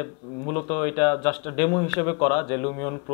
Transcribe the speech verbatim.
মূলত এটা just demo হিসেবে করা যে লুমিয়ন